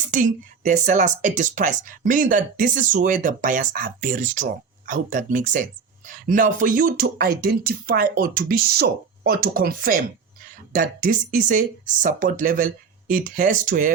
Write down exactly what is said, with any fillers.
the sellers at this price, meaning that this is where the buyers are very strong. I hope that makes sense. Now, for you to identify or to be sure or to confirm that this is a support level, it has to have